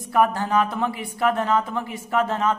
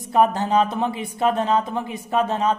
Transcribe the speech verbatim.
इसका धनात्मक, इसका धनात्मक, इसका धनात्मक